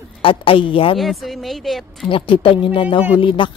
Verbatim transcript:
At ayan, yes, we made it. Nakita nyo na nahuli na